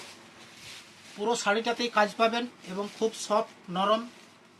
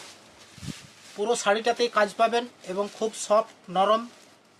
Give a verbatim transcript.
পুরো শাড়িটাতেই কাজ পাবেন এবং খুব সফট নরম